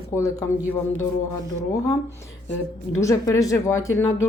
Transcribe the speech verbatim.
Коликам дівам дорога, дорога. Дуже переживательна дорога.